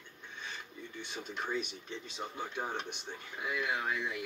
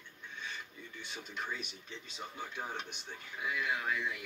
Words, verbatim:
You do something crazy, get yourself knocked out of this thing. I know, I know.